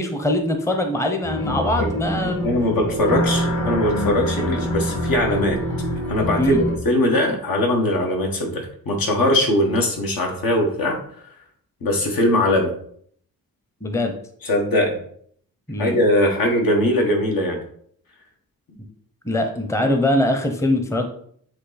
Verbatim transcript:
وخلتنا نتفرج عليه مع بعض. ما انا ما بتفرجش انا ما بتفرجش انجلش، بس في علامات انا بعتبر مم. الفيلم ده علامه من العلامات، صدقني ما اتشهرش والناس مش عارفاه وبتاع، بس فيلم علامه بجد. صدقني. مم. حاجه حاجه جميله جميله يعني. لا انت عارف بقى، انا اخر فيلم اتفرجت